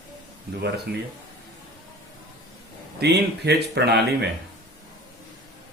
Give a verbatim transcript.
दोबारा सुनिए, तीन फेज प्रणाली में